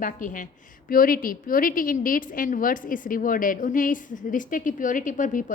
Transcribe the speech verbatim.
बाकी हैं। Purity purity in deeds and words is rewarded, उन्हें इस रिश्ते की प्योरिटी पर भी